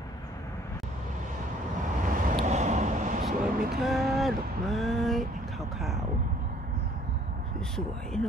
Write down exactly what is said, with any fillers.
สวยไหมคะดอกไม้ขาวๆสวยๆ